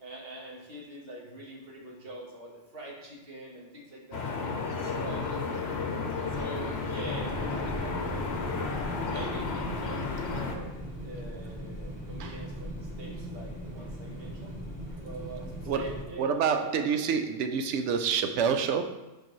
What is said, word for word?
and he did like really pretty good jokes about the fried chicken and things like that. So, so yeah, maybe he can uh, from the States like the ones I mentioned. Uh, what What about? Did you see? Did you see the Chappelle Show?